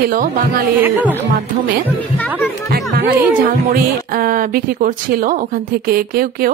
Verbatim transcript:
ছিল বাঙালির মাধ্যমে এক বাঙালি ঝালমুড়ি বিক্রি করছিল, ওখান থেকে কেউ কেউ